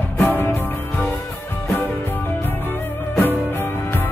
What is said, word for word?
(no speech)